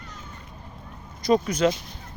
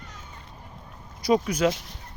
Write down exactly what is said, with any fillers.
Çok güzel.